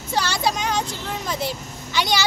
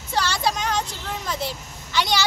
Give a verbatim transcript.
सो आज आम्हाला हा चिपळूणमध्ये आणि